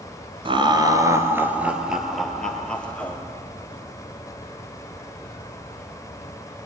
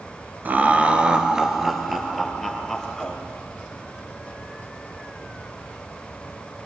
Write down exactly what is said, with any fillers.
(no speech)